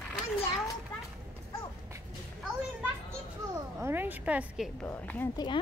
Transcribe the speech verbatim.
Orange basketball. You want to take out?